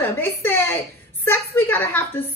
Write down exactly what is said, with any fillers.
They said, sex we gotta have to